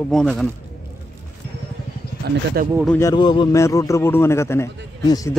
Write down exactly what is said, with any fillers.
बंद अने कते अब उडूं जार अब मेन रोड रे उडूं अने कते ने सीधा